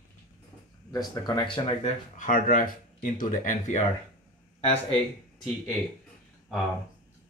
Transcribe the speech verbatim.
That's the connection right there. Hard drive into the N V R S A T A. Um,